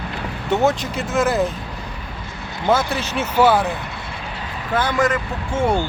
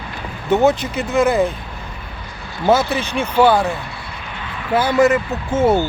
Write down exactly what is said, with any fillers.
доводчики дверей, матричні фари, камери по колу.